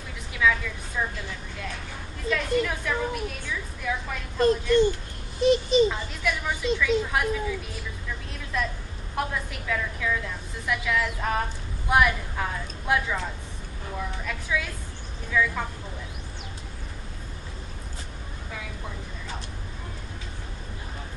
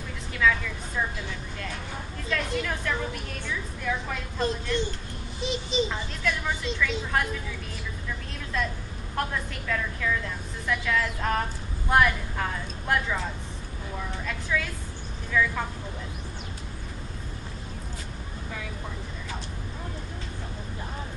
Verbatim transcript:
We just came out here to serve them every day. These guys do know several behaviors. They are quite intelligent. Uh, these guys are mostly trained for husbandry behaviors, but they're behaviors that help us take better care of them. So such as uh, blood, uh, blood draws, or x-rays, he's very comfortable with. Very important to their health.